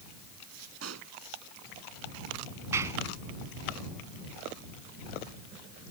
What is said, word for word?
(no speech)